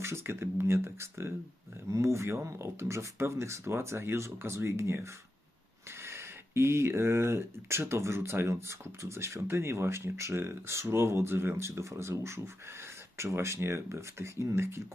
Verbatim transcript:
Wszystkie te biblijne teksty mówią o tym, że w pewnych sytuacjach Jezus okazuje gniew. I y, czy to wyrzucając kupców ze świątyni właśnie, czy surowo odzywając się do faryzeuszów, czy właśnie w tych innych kilku